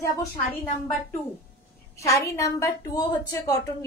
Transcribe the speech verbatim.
যাবো sari number two. Sari number two হচ্ছে cotton